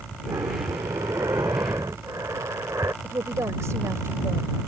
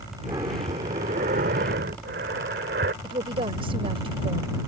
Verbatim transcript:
It will be dark soon after four.